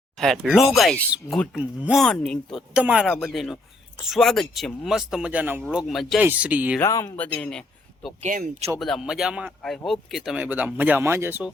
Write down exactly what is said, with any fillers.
Hello guys, good morning. તો તમારા બધાનું સ્વાગત છે મસ્ત મજાના વ્લોગમાં. જય શ્રી રામ બધાને. તો કેમ છો બધા? મજામાં? આઈ હોપ કે તમે બધા મજામાં જ હશો.